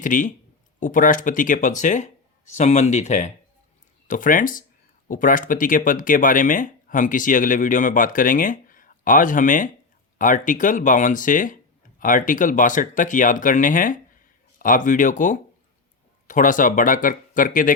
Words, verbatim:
Three उपराष्ट्रपति के पद से संबंधित है। तो फ्रेंड्स, उपराष्ट्रपति के पद के बारे में हम किसी अगले वीडियो में बात करेंगे। आज हमें आर्टिकल बावन से आर्टिकल बासठ तक याद करने हैं। आप वीडियो को थोड़ा सा बड़ा कर करके देखें।